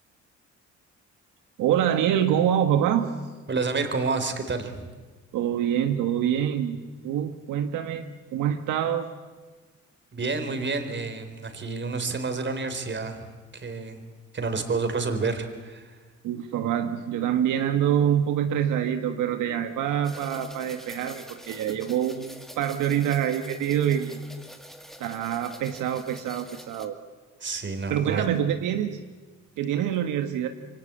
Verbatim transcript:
Hola Daniel, ¿cómo vamos, papá? Hola Samir, ¿cómo vas? ¿Qué tal? Todo bien, todo bien. Tú, cuéntame, ¿cómo has estado? Bien, muy bien. Eh, aquí unos temas de la universidad que, que no los puedo resolver. Uf, papá, yo también ando un poco estresadito, pero te llamé para pa, pa pa despejarme porque ya llevo un par de horitas ahí metido y está pesado, pesado, pesado. Sí, no, Pero cuéntame, ¿tú qué imagínate. tienes? ¿Qué tienes en la universidad?